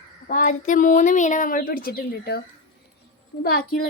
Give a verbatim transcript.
അപ്പോൾ ആദ്യത്തെ മൂന്ന് മീനെ നമ്മൾ പിടിച്ചിട്ടുണ്ട് കേട്ടോ. ബാക്കിയുള്ള